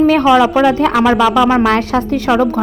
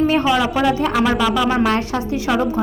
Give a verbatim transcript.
মেয়ে হওয়ার অপরাধে আমার বাবা আমার মায়ের শাস্তি স্বরূপ